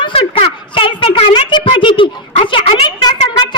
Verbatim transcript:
सुटका, शाहिस्तेखानाची फजिती असे अनेक प्रसंगाच्या